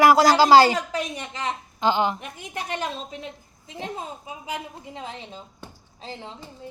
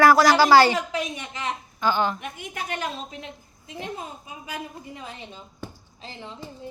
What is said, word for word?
Kailangan ko ng kamay. Sabi magpahinga ka. Oo. Nakita ka lang, oh, pinag... Tingnan mo, paano ko ginawa, ayun, oh. Ayun, oh.